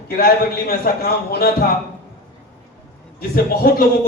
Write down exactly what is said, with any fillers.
कि रायबरेली में ऐसा काम होना था जिससे बहुत लोगों को